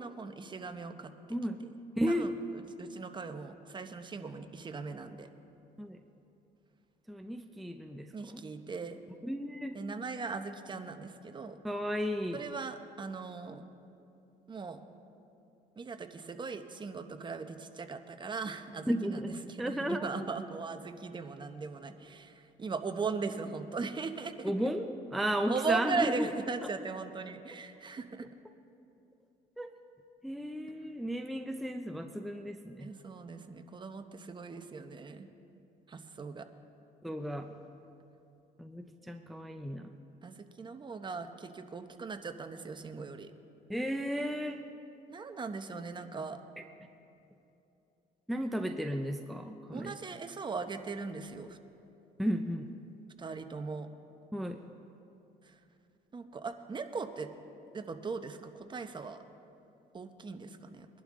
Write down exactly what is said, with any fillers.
の方の石亀を買ってきて、多分うちの亀も最初のシンゴムに石亀なんで。そうにひきいるんですか？にひきいて、で名前があずきちゃんなんですけど、かわいい。それはあのもう見た時すごいシンゴと比べてちっちゃかったからあずきなんですけど、今はもうあずきでもなんでもない。今お盆です、本当に。お盆？ああ、大きさ。お盆ぐらいでかくなっちゃって本当に。へえ、ネーミングセンス抜群ですね。そうですね。子供ってすごいですよね。発想が。動画。あずきちゃんかわいいな。あずきの方が結局大きくなっちゃったんですよ、慎吾より。ええー。なんなんでしょうね、なんか。何食べてるんですか？同じ餌をあげてるんですよ。うんうん。二人とも。はい。なんか、あ、猫って、やっぱどうですか？個体差は大きいんですかね、やっぱ。